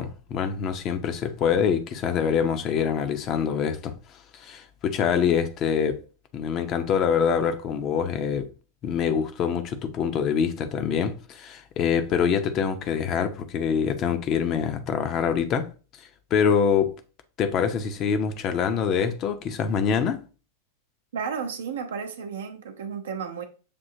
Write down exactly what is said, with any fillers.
Bueno, no siempre se puede y quizás deberíamos seguir analizando esto. Pucha, Ali, este, me me encantó la verdad hablar con vos. Eh, me gustó mucho tu punto de vista también. Eh, pero ya te tengo que dejar porque ya tengo que irme a trabajar ahorita. Pero, ¿te parece si seguimos charlando de esto? Quizás mañana. Claro, sí, me parece bien. Creo que es un tema muy